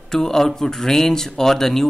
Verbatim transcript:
to output range or the new